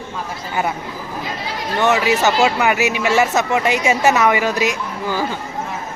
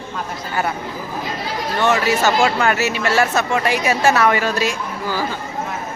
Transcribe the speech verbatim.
ಆರಾಮ ನೋಡ್ರಿ, ಸಪೋರ್ಟ್ ಮಾಡ್ರಿ. ನಿಮ್ಮೆಲ್ಲರ ಸಪೋರ್ಟ್ ಐತಿ ಅಂತ ನಾವು ಇರೋದ್ರಿ.